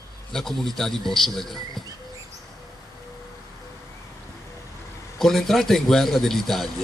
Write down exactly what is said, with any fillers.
la comunità di Borso del Grappa. Con l'entrata in guerra dell'Italia